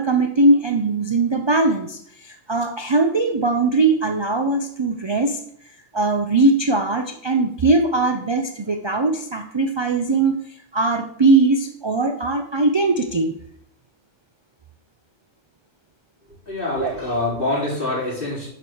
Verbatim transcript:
committing and losing the balance. A healthy boundary allow us to rest, uh, recharge, and give our best without sacrificing our peace or our identity. Yeah, like uh, boundaries are essential